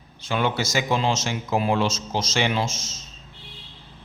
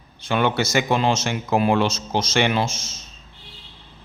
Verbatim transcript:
son lo que se conocen como los cosenos